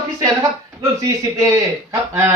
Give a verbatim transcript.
พิเศษนะครับรุ่น สี่สิบเอ ครับอ่า